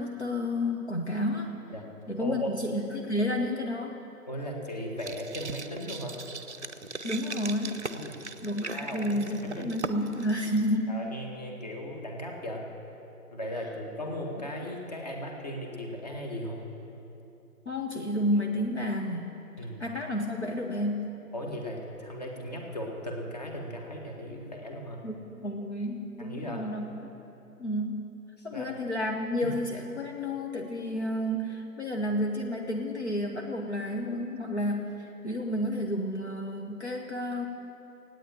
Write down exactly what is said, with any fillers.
poster quảng cáo á, Dạ. thì có người của Ủa, chị là thiết kế ra những cái đó. ủa là chị vẽ trên máy tính luôn hả? Đúng rồi, đúng rồi, thì Wow. chị vẽ trên máy tính mà. Trời, nghe, nghe kiểu đẳng cấp vậy. Vậy là chị có một cái cái iPad riêng để chị vẽ hay gì không? Không, chị dùng máy tính bàn, Ừ. iPad làm sao vẽ được em? Ủa vậy là hôm nay chị nhấp chuột từng cái từng cái để vẽ luôn hả? Đúng rồi, Ăn dữ đúng rồi hả? đó. Ừ. Thực ra Dạ. thì làm nhiều thì sẽ quen thôi, tại vì ờ, bây giờ làm việc trên máy tính thì bắt buộc là hoặc là ví dụ mình có thể dùng ờ, cái, cái